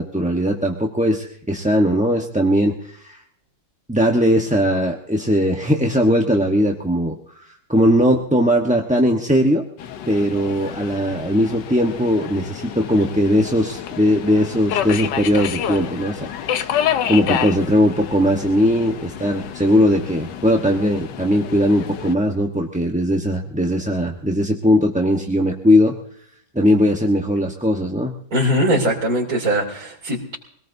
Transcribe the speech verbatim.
naturalidad tampoco es, es sano, ¿no? Es también darle esa, ese, esa vuelta a la vida, como, como no tomarla tan en serio, pero a la, al mismo tiempo necesito como que de esos, de, de esos, de esos periodos de tiempo, ¿no? O sea, como que concentrarme un poco más en mí, estar seguro de que puedo también, también cuidarme un poco más, ¿no? Porque desde, esa, desde, esa, desde ese punto también, si yo me cuido, también voy a hacer mejor las cosas, ¿no? Ujú, exactamente, o sea, si